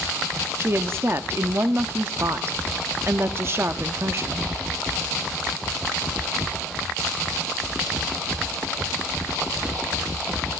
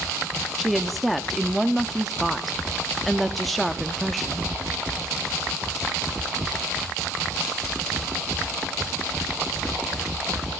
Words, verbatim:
She had stepped in one lucky spot and left a sharp impression.